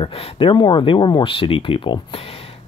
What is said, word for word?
They're more, they were more city people.